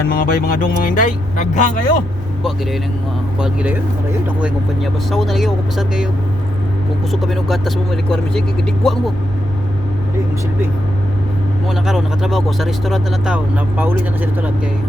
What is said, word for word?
Mga bay, mga dong, mga inday, daghang kayo. Ba gila yun ang kuhan gila yun. Para yun, ako yung kumpanya. Basta ako nalagay, ako kapasar kayo. Kung gusto kami ng gatas mo, may requirements yun, digwa mo. Hindi, yung silbi. Mga nakaroon, nakatrabaho ko sa restaurant na lang tao. Napauli na na sa restaurant kay